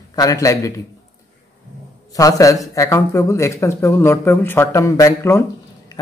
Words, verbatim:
current liability, such as account payable, expense payable, note payable, short term bank loan